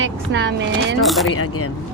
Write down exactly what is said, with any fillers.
Next namin. Strawberry again.